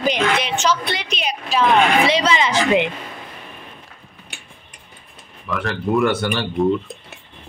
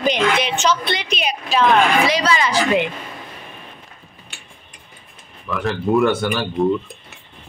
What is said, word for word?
যে চকলেটি একটা ফ্লেভার আসবে। বাসায় গুড় আছে না? গুড়